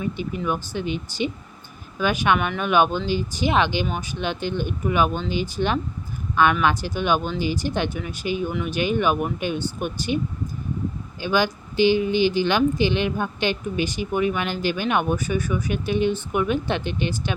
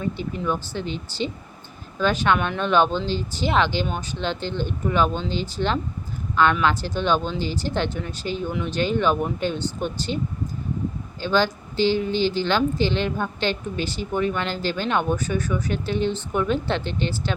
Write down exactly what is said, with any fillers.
আমি টিফিন বক্সে দিচ্ছি। এবার সামান্য লবণ দিচ্ছি, আগে মশলাতে একটু লবণ দিয়েছিলাম আর মাছে তো লবণ দিয়েছি, তার জন্য সেই অনুযায়ী লবণটা ইউজ করছি। এবার তেল দিয়ে দিলাম, তেলের ভাগটা একটু বেশি পরিমাণে দেবেন, অবশ্যই সর্ষের তেল ইউজ করবেন, তাতে টেস্টটা